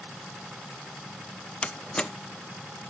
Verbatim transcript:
(no speech)